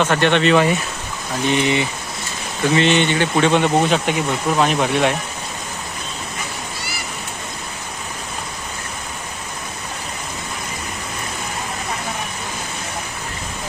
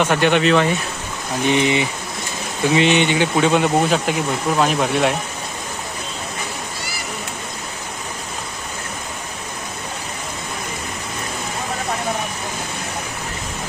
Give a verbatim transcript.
सध्याचा व्ह्यू आहे आणि तुम्ही तिकडे पुढे पण बघू शकता की भरपूर पाणी भरलेलं आहे.